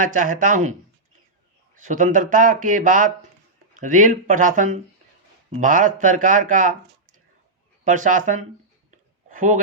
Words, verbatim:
चाहता हूं। स्वतंत्रता के बाद रेल प्रशासन भारत सरकार का प्रशासन हो गया।